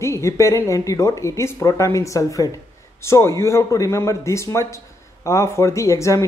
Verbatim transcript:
the heparin antidote, it is protamine sulfate. So you have to remember this much uh, for the examination.